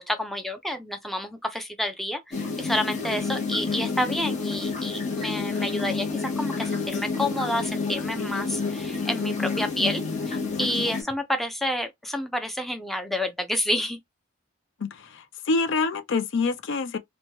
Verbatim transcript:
gusta como yo, que nos tomamos un cafecito al día y solamente eso, y, y está bien, y, y me, me ayudaría quizás como que a sentirme cómoda, a sentirme más en mi propia piel, y eso me parece, eso me parece genial, de verdad que sí. Sí, realmente sí, es que se